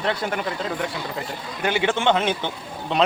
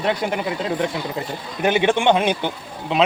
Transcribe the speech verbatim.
ರುದ್ರಾಕ್ಷಿ ಅಂತ ಕರೀತಾರೆ, ರುದ್ರಾಕ್ಷಿ ಅಂತ ಕರೀತಾರೆ. ಇದರಲ್ಲಿ ಗಿಡ ತುಂಬ ಹಣ್ಣಿತ್ತು.